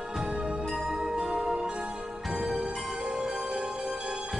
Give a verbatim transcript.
(no speech)